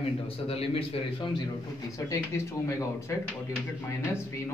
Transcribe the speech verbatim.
interval. So the limits vary from zero to t. So take this two omega outside. What you get minus v naught